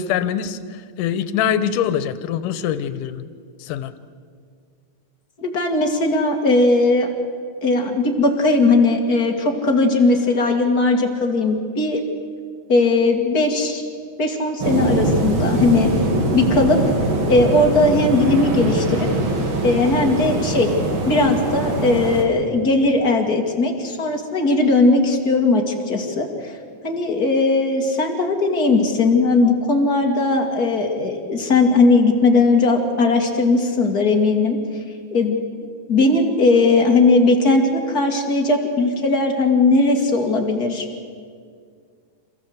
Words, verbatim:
göstermeniz e, ikna edici olacaktır. Onu söyleyebilirim sana. Ben mesela e, e, bir bakayım hani e, çok kalıcı mesela yıllarca kalayım. Bir beş beş on sene arasında hani bir kalıp e, orada hem dilimi geliştirip e, hem de şey biraz da e, gelir elde etmek. Sonrasında geri dönmek istiyorum açıkçası. Hani e, sen daha deneyimlisin. Yani bu konularda e, sen hani gitmeden önce araştırmışsındır eminim. E, benim e, hani beklentimi karşılayacak ülkeler hani neresi olabilir?